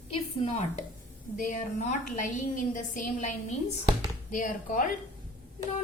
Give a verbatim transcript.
If not, they are not lying in the same line means they are called